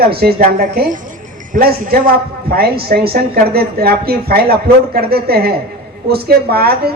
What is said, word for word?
का विशेष ध्यान रखें। प्लस जब आप फाइल सैंक्शन कर देते, आपकी फाइल अपलोड कर देते हैं, उसके बाद